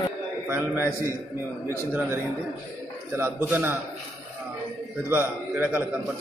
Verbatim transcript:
Final match మేము వీక్షించడం జరిగింది. చాలా అద్భుతమైన ప్రతిభ క్రీడాకారులకు కనపరిచారు.